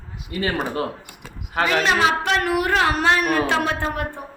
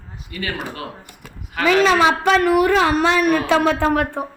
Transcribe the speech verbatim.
ಇನ್ನೇನು ಮಾಡೋದು? ನಮ್ಮ ಅಪ್ಪ ನೂರು, ಅಮ್ಮ ತೊಂಬತ್ತೊಂಬತ್ತು.